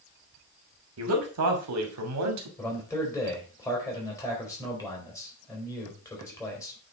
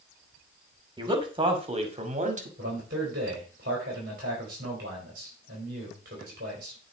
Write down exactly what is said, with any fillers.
He looked thoughtfully from one to... But on the third day, Clark had an attack of snow blindness, and Mew took his place.